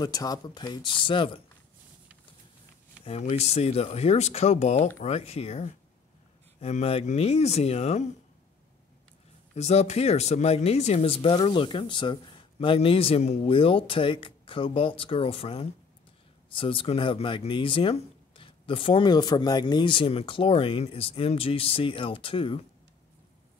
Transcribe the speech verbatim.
the top of page seven. And we see that here's cobalt right here, and magnesium is up here. So magnesium is better looking. So magnesium will take cobalt's girlfriend. So it's going to have magnesium. The formula for magnesium and chlorine is M g C L two.